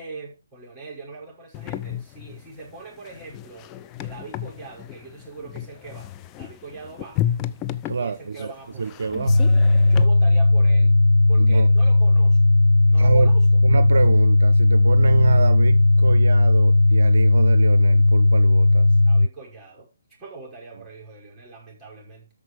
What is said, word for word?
con Leonel, yo no voy a votar por esa gente. Si, si se pone, por ejemplo, David Collado, que yo estoy seguro que es el que va, David Collado va, claro, es el que lo van a poner. Que va. ¿Sí? Yo votaría por él, porque no, no lo conozco. No lo Ahora, conozco. Una pregunta, si te ponen a David Collado y al hijo de Leonel, ¿por cuál votas? David Collado. Yo no votaría por el hijo de Leonel, lamentablemente.